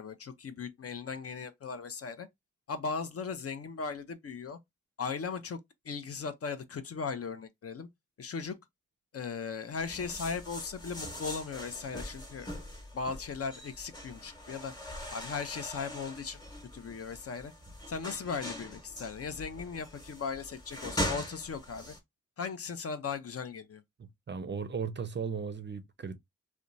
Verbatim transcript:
böyle çok iyi büyütme elinden geleni yapıyorlar vesaire. Ha bazıları zengin bir ailede büyüyor. Aile ama çok ilgisiz hatta ya da kötü bir aile örnek verelim. E, çocuk eee, her şeye sahip olsa bile mutlu olamıyor vesaire çünkü bazı şeyler eksik büyümüş gibi ya da abi her şeye sahip olduğu için kötü büyüyor vesaire. Sen nasıl bir aile büyümek isterdin? Ya zengin ya fakir bir aile seçecek olsan ortası yok abi. Hangisinin sana daha güzel geliyor? Tamam, or- ortası olmaması büyük bir krit